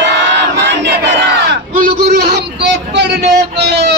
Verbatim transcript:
मान्य करा, कुलगुरु हमको पढ़ने दो।